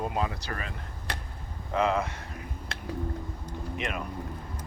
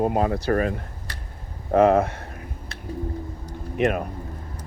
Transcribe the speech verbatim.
We're monitoring, uh, you know,